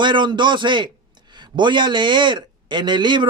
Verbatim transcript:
Fueron doce. Voy a leer en el libro